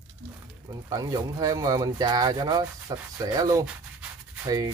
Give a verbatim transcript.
mình tận dụng thêm và mình chà cho nó sạch sẽ luôn thì